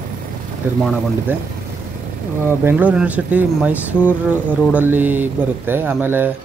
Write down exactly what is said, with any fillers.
ನಿರ್ಮಾಣಗೊಂಡಿದೆ. Bengaluru university Mysuru ರೋಡಲ್ಲಿ ಬರುತ್ತೆ. ಆಮೇಲೆ